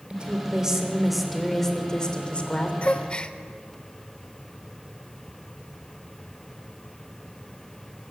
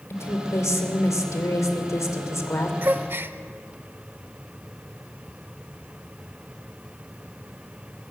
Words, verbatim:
It take place so mysteriously distant as well.